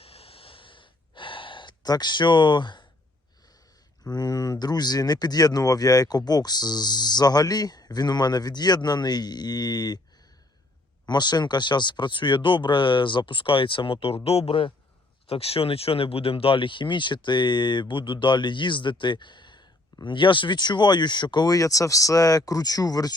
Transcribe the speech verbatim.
Так що, друзі, не під'єднував я екобокс взагалі, він у мене від'єднаний і машинка зараз працює добре, запускається мотор добре. Так що нічого не будемо далі хімічити, буду далі їздити. Я ж відчуваю, що коли я це все кручу, верчу,